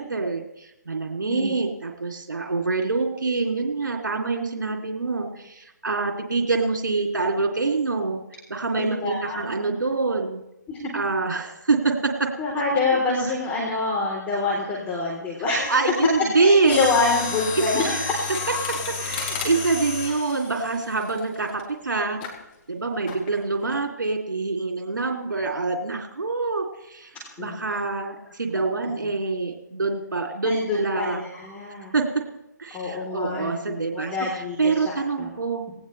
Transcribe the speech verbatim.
weather, malamig, tapos, ah, overlooking, yun nga tama yung sinabi mo, ah, titigan mo si Taal Volcano, baka may Kaya makita kang ano dun, ah Tsaka lumabas yung ano, The One ko dun, 'di ba? Ay, yun din. Liwanag ka na. Isa din yun, baka sa habang nagkakape ka, 'di ba may biglang lumapit, hihingi ng number, ah, naku! Baka si The One, eh, dun pa dun Nandun pala. lang. Oo nga Oo, so 'no, 'di ba? wala So, dito pero sa tanong ano ko